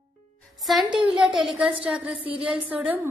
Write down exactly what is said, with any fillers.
Sun டிவில telecast ஆகிற சீரியல்ஸோட